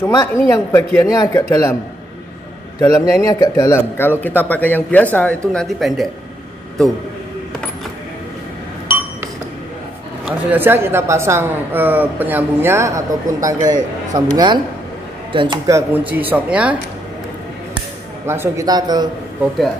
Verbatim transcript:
Cuma ini yang bagiannya agak dalam. Dalamnya ini agak dalam. Kalau kita pakai yang biasa itu nanti pendek. Tuh. Langsung saja kita pasang e, penyambungnya ataupun tangkai sambungan dan juga kunci shocknya. Langsung kita ke roda.